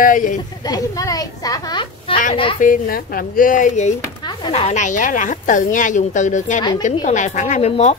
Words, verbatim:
Ghê vậy? Để nó đây, xả hết. Ăn ngay phim nữa, làm ghê vậy? Cái nồi này á là hết từ nha, dùng từ được nha, đường kính con này khoảng hai mươi mốt.